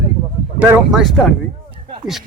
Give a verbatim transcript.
Pero mais tarde